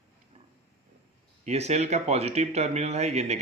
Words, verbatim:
ये सेल का positive terminal है, ये